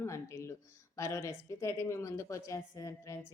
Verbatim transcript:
వంటిల్లు మరో రెసిపీతో అయితే మీ ముందుకు వచ్చేస్తాను ఫ్రెండ్స్.